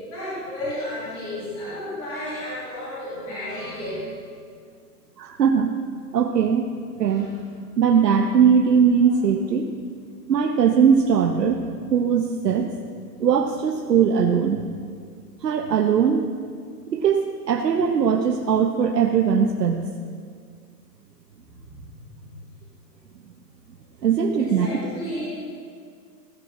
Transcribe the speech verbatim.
Well, at least I don't know why I'm not married yet. Okay, fair. But that nearly means safety. My cousin's daughter, who's six, walks to school alone. Her alone because everyone watches out for everyone's pets. Isn't it nice? Exactly.